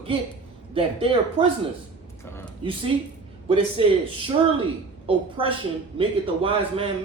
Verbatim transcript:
forget that they're prisoners. Uh-huh. You see? But it said, surely oppression maketh the wise man